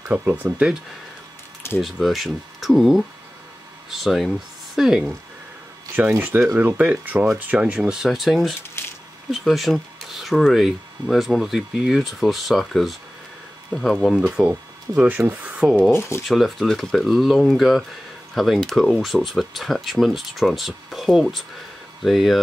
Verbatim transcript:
a couple of them did. Here's version two, same thing. Changed it a little bit, tried changing the settings. Here's version three. And there's one of the beautiful suckers. Oh, how wonderful. Version four, which I left a little bit longer, having put all sorts of attachments to try and support the uh,